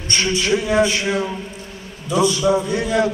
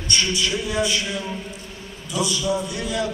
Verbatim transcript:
przyczynia się do zbawienia